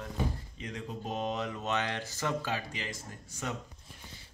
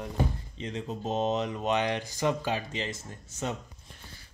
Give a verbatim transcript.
ये देखो ball wire सब काट दिया इसने सब।